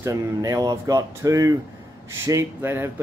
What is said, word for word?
And now I've got two sheep that have been